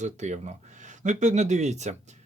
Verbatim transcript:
позитивно. Ну, відповідно, дивіться.